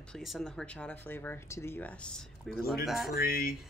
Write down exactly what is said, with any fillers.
Please send the horchata flavor to the U S. We would love that. Gluten-free,